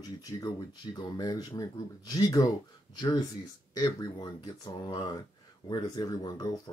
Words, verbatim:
Jigo with Jigo Management Group. Jigo jerseys. Everyone gets online. Where does everyone go from?